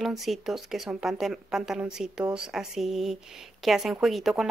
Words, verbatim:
pantaloncitos que son pantaloncitos así que hacen jueguito con la